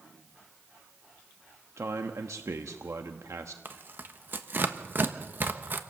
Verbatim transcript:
Time and space glided past.